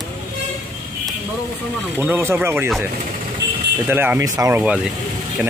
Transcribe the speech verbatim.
পোন্ধৰ বছৰৰ পৰা কৰি আছে তেতিয়াহ'লে আমি চাওঁ ৰ'ব আজি কেনে